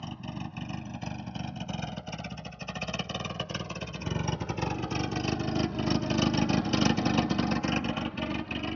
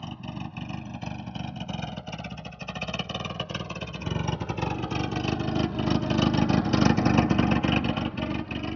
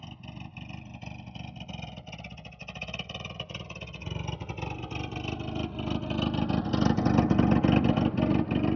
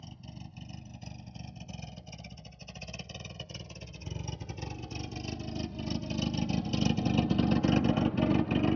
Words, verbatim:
(no speech)